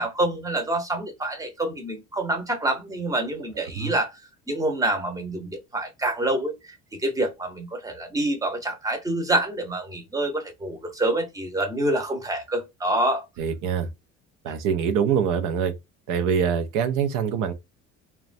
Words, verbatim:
nào không, hay là do sóng điện thoại này không thì mình cũng không nắm chắc lắm. Thế nhưng mà như mình để ý là những hôm nào mà mình dùng điện thoại càng lâu ấy, thì cái việc mà mình có thể là đi vào cái trạng thái thư giãn để mà nghỉ ngơi, có thể ngủ được sớm ấy, thì gần như là không thể cơ. Đó. Thiệt nha, bạn suy nghĩ đúng luôn rồi bạn ơi. Tại vì, à, cái ánh sáng xanh của bạn